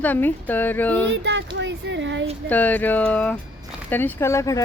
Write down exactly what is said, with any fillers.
आम्ही तर तर तनिष्काला घड्याळ